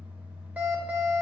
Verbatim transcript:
(no speech)